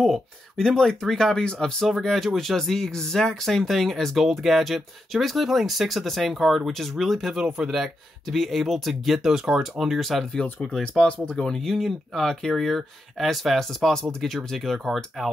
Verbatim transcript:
Cool. We then play three copies of Silver Gadget, which does the exact same thing as Gold Gadget. So you're basically playing six of the same card, which is really pivotal for the deck to be able to get those cards onto your side of the field as quickly as possible, to go into Union uh, Carrier as fast as possible to get your particular cards out